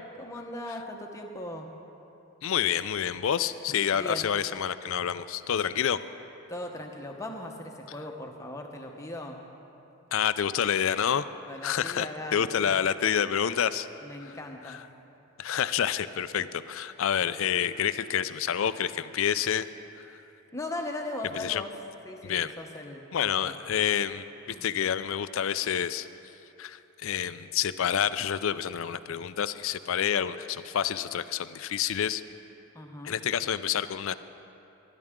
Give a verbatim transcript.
¿Cómo andás? Tanto tiempo. Muy bien, muy bien. ¿Vos? Sí, ha- hace Bien, varias semanas que no hablamos. ¿Todo tranquilo? todo tranquilo. Vamos a hacer ese juego, por favor, te lo pido. Ah, ¿te gustó la idea, no? De la trivia ¿Te gusta la, la trivia de preguntas? me encanta. Dale, perfecto. A ver, eh, ¿querés, que- querés empezar vos? ¿Querés que empiece? No, dale, dale ¿Que vos, empiece dale yo? vos. Sí, sí, Bien. sos el, el Bueno, máster. eh, viste que a mí me gusta a veces eh, separar. Yo ya estuve pensando en algunas preguntas y separé algunas que son fáciles, otras que son difíciles. Ajá. En este caso voy a empezar con una